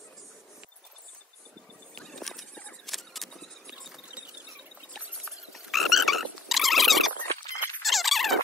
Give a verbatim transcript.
(no speech)